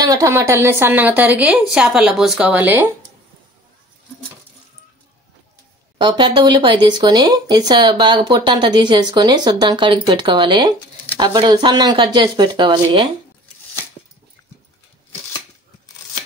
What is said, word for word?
టమాటాలని సన్నగా తరిగి చేపల్లో పోసుకోవాలి. ఒక పెద్ద ఉల్లిపాయ తీసుకొని ఇది బాగా పొట్టంతా తీసేసుకొని శుద్ధంగా కడిగి పెట్టుకోవాలి. అప్పుడు సన్నంగా కట్ చేసి పెట్టుకోవాలి.